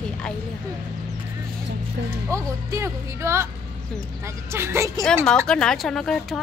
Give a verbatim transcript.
thì ấy liền. Ô, của tiên là của gì đó. Em mở cái nào cho nó có trói.